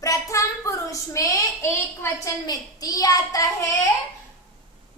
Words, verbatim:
प्रथम पुरुष में एक वचन में ती आता है,